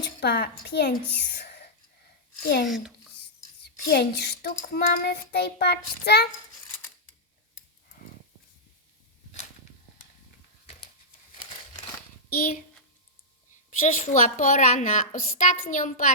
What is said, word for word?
pięć, pięć, pięć sztuk mamy w tej paczce. I przyszła pora na ostatnią paczkę.